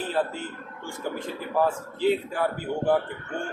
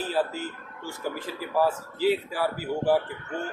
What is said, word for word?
नहीं आती तो इस कमीशन के पास ये इख्तियार भी होगा कि वो